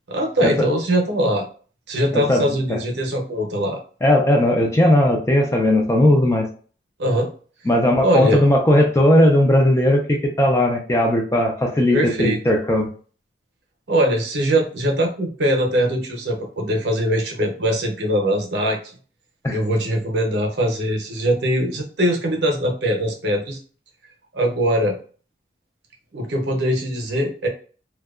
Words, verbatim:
Ah, tá. Então Essa, você já tá lá. Você já tá nos essa, Estados Unidos, é, já tem sua conta lá. é, é, não, eu tinha não, eu tenho essa venda, só não uso mais. Aham. Mas é uma conta de Olha, uma corretora de um brasileiro que, que tá lá, né? Que abre para facilita esse perfeito. intercâmbio. Olha, você já, já tá com o pé na terra do tio Sam para poder fazer investimento no S e P na Nasdaq. Eu vou te recomendar fazer. Você já tem, você tem os caminhos das, da pedra, das pedras. Agora, o que eu poderia te dizer é